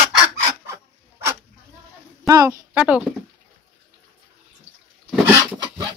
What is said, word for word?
নাও কাটো।